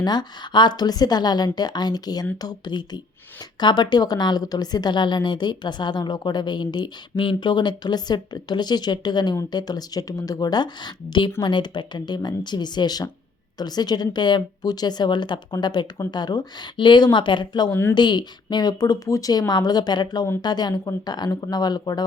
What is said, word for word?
ఆ తులసి దళాలంటే ఆయనకి ఎంతో ప్రీతి. కాబట్టి ఒక నాలుగు తులసి దళాలు అనేది ప్రసాదంలో కూడా వేయండి. మీ ఇంట్లో కానీ తులసి చెట్టు తులసి చెట్టు కానీ ఉంటే తులసి చెట్టు ముందు కూడా దీపం అనేది పెట్టండి. మంచి విశేషం. తులసి చెట్టుని పే పూజ చేసేవాళ్ళు తప్పకుండా పెట్టుకుంటారు. లేదు మా పెరట్లో ఉంది, మేము ఎప్పుడు పూజ చేయ మామూలుగా పెరట్లో ఉంటుంది అనుకుంటా అనుకున్న వాళ్ళు కూడా